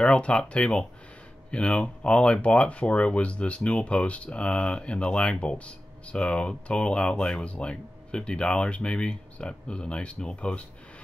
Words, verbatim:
barrel top table. You know, all I bought for it was this newel post uh, and the lag bolts. So total outlay was like fifty dollars maybe. So that was a nice newel post.